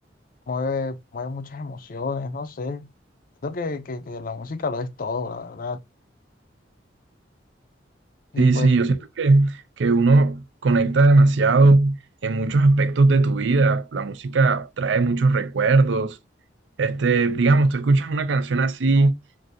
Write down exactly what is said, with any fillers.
mueve, mueve muchas emociones, no sé. Creo que, que, que la música lo es todo, la verdad. Y Sí, pues, sí, yo siento que, que uno conecta demasiado en muchos aspectos de tu vida. La música trae muchos recuerdos. Este, digamos, tú escuchas una canción así.